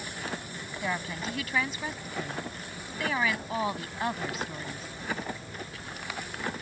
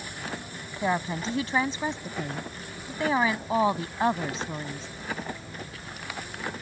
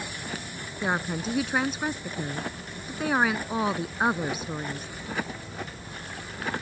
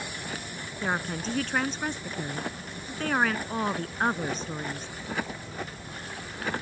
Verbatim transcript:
There are plenty who transgress the code, but they aren't all the other stories.